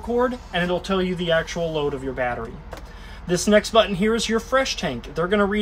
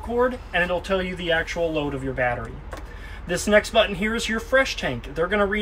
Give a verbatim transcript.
cord, and it'll tell you the actual load of your battery. This next button here is your fresh tank. They're going to read